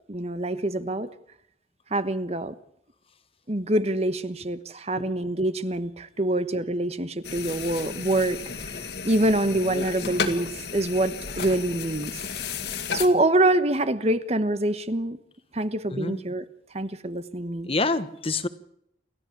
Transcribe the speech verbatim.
you know life is about, having uh, good relationships, having engagement towards your relationship to your wo- work, even on the vulnerable days, is what really means. So overall, we had a great conversation. Thank you for being Mhm. here. Thank you for listening me. Yeah, this was